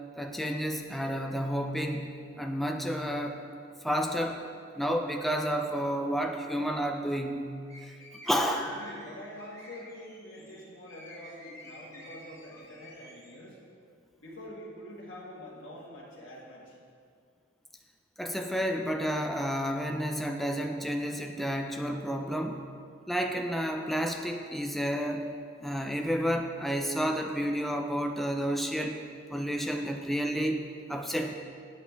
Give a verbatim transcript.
The changes are uh, the hoping and much uh, faster now because of uh, what human are doing. But I can't say we were just more aware of it now because of the internet and news. Before we couldn't have mu- known much as much. That's a fair, but uh, uh, awareness uh, doesn't changes it the actual problem. Like in uh, plastic is uh, uh, everywhere. I saw that video about uh, the ocean pollution that really upset